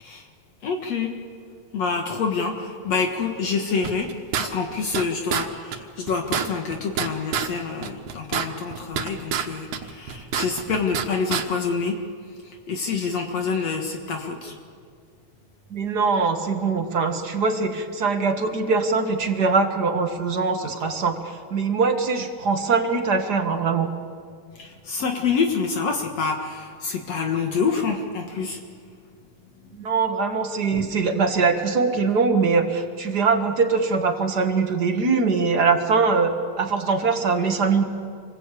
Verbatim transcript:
Ok. Bah, trop bien. Bah, écoute, j'essaierai. Parce qu'en plus, euh, je, dois, je dois apporter un gâteau pour l'anniversaire euh, dans pas longtemps au travail. Donc, euh, j'espère ne pas les empoisonner. Et si je les empoisonne, euh, c'est de ta faute. Mais non, c'est bon. Enfin, tu vois, c'est c'est un gâteau hyper simple et tu verras qu'en le faisant, ce sera simple. Mais moi, tu sais, je prends cinq minutes à le faire, hein, vraiment. Cinq minutes, mais ça va, c'est pas, c'est pas long de ouf en, en plus. Non, vraiment, c'est c'est la, bah, c'est la cuisson qui est longue, mais euh, tu verras, bon, peut-être toi, tu vas pas prendre cinq minutes au début, mais à la fin, euh, à force d'en faire, ça met cinq minutes.